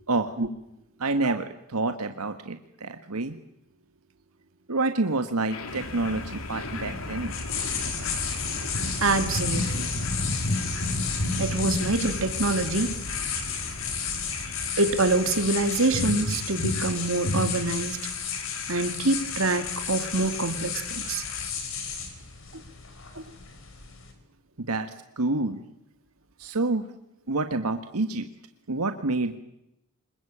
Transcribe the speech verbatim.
Oh, I never thought about it that way. Writing was like technology ba- back then. Absolutely. It was major technology. It allowed civilizations to become more organized and keep track of more complex things. That's cool. So, what about Egypt? What made